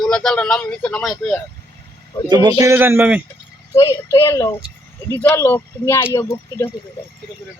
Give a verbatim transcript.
তোলা জালটা নাম নিচে নামাই তুই তো বক্তি রে জানবা আমি তুই তুই লোক ডিজল লোক তুমি আইও বক্তি করে